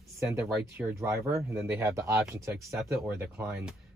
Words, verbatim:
send it right to your driver, and then they have the option to accept it or decline